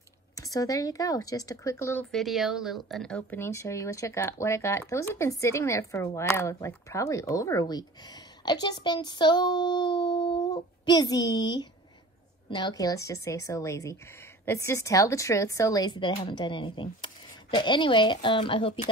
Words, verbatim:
So there you go. Just a quick little video, little an opening, show you what you got, what I got. Those have been sitting there for a while, like probably over a week. I've just been so busy. No, okay, let's just say so lazy. Let's just tell the truth. So lazy that I haven't done anything. But anyway, um, I hope you guys